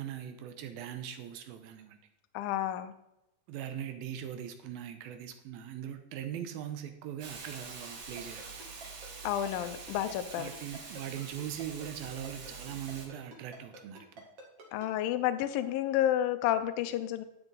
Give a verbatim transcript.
మన ఇప్పుడొచ్చే డాన్స్ షోస్‌లో గానివ్వండి. ఆ! ఉదాహరణకి 'ఢీ' షో తీసుకున్నా, ఎక్కడ తీసుకున్నా అందులో ట్రెండింగ్ సాంగ్స్ ఎక్కువగా అక్కడ ప్లే జేయడం. అవునవును. బా చెప్పారు. వాటిని వాటిని చూసి గూడా చాలా వరకు చాలా మంది గూడా అట్రాక్ట్ అవుతున్నారిప్పుడు. ఆ! ఈ మధ్య సింగింగ్ కాంపిటీషన్స్